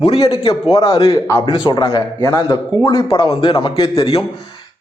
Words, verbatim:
முறியடிக்க போறாரு அப்படின்னு சொல்றாங்க. ஏன்னா இந்த கூலி படம் வந்து நமக்கே தெரியும்,